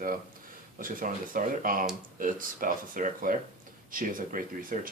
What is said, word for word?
So let's get started on the starter. Um, it's Battle for Third Claire. She is a grade three search.